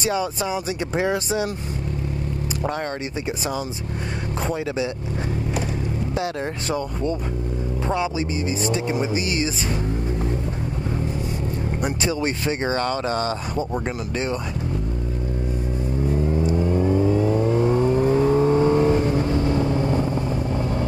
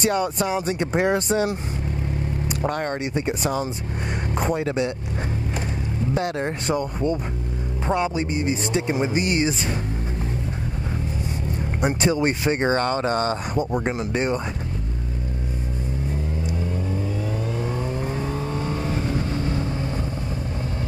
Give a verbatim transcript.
See how it sounds in comparison? I already think it sounds quite a bit better, so we'll probably be sticking with these until we figure out uh, what we're gonna do.